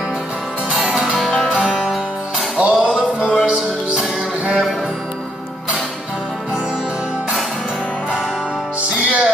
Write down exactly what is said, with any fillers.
All the forces in heaven